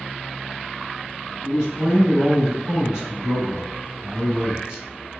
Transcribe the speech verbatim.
It was planned that all his opponents would go by their legs.